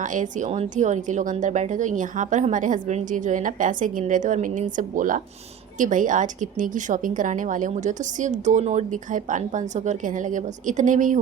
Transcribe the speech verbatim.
AC on थी और ये लोग अंदर बैठे थे। यहाँ पर हमारे हस्बैंड जी जो है ना पैसे गिन रहे थे और मैंने इनसे बोला कि भाई आज कितने की शॉपिंग कराने वाले हो मुझे, तो सिर्फ दो नोट दिखाए पाँच पाँच सौ के और कहने लगे बस इतने में ही